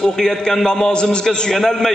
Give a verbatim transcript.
o'qiyotgan namozimizga suyanolmay